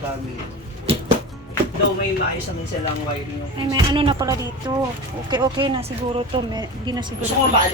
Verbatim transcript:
Dami. Daw may maayos naman silang wiring. Ay, may ano na pala dito. Okay, okay na siguro to. May, di na siguro. Gusto ko